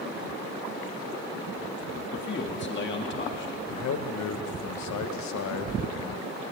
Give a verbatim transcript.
The fields lay untouched. He helped me move from side to side.